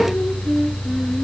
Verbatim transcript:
(no speech)